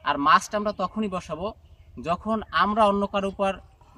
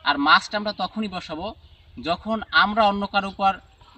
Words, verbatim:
আর must আমরা তখনই বসাবো যখন আমরা অন্য কারো উপর